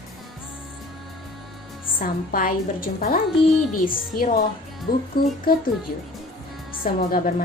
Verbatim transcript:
Sampai berjumpa lagi di Sirah buku ketujuh. Semoga bermanfaat.